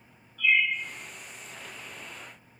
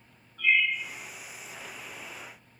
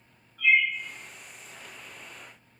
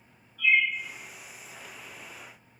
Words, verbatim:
(no speech)